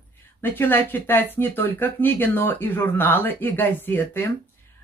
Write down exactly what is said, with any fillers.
Начала читать не только книги, но и журналы, и газеты.